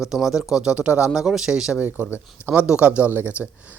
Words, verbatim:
তোমাদের যতটা রান্না করবে সেই হিসাবেই করবে। আমার দু কাপ জল লেগেছে।